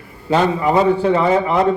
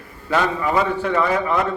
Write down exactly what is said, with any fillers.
நான் அவர் ஆறு